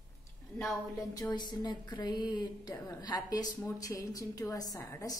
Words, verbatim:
Now Lenjo is in a great uh, happiest mood change into a saddest